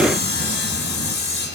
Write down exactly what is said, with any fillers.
(no speech)